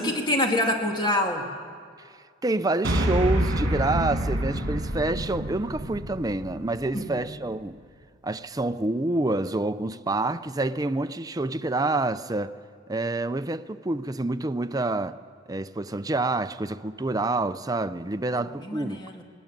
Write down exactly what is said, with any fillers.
O que, que tem na virada cultural? Tem vários shows de graça, eventos, tipo, eles fecham. Eu nunca fui também, né? Mas eles fecham, acho que são ruas ou alguns parques, aí tem um monte de show de graça. É um evento pro público, assim, muito, muita é, exposição de arte, coisa cultural, sabe? Liberado pro Que público. maneiro.